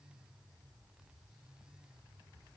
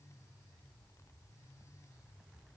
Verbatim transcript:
(no speech)